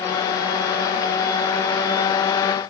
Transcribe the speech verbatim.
(no speech)